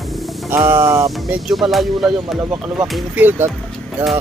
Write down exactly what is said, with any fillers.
uh, medyo malayo-layo, malawak-lawak yung field at uh,